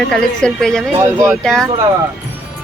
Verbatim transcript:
Collection পেয়ে যাবে। এই যে এটা